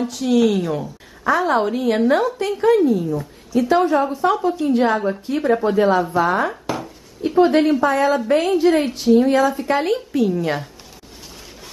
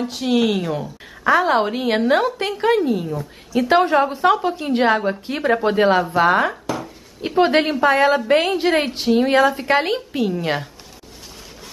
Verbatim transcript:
Prontinho. A Laurinha não tem caninho, então jogo só um pouquinho de água aqui para poder lavar e poder limpar ela bem direitinho e ela ficar limpinha.